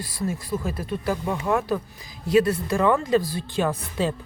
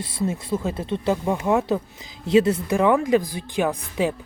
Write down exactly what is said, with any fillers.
Сник, слухайте, тут так багато. Є дезодорант для взуття, степ.